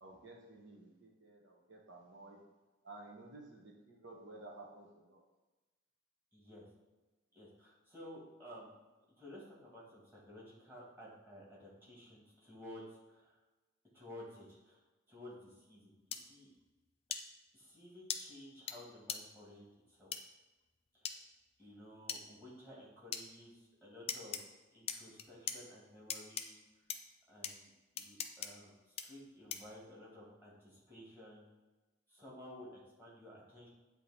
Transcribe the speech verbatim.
I'll get really irritated, I'll get annoyed. And you know, this is the period where that happens a lot. Yes, yes. So, um, so let's talk about some psychological ad- uh, adaptations towards towards it, towards the season. You see, season change how the mind orients itself. You know, winter encourages a lot of introspection and memory, and you, um, spring invites a lot of anticipation. Summer would expand your attention.